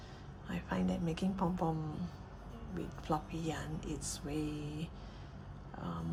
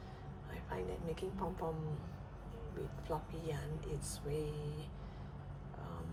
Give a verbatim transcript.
I find that making pom pom with floppy yarn, it's very um,